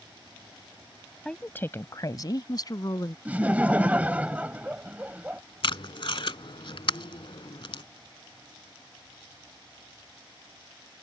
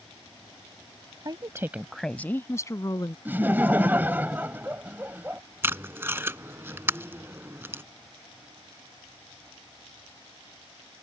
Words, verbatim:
Are you taken crazy, Mister Roland?